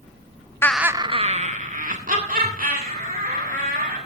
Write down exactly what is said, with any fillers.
(no speech)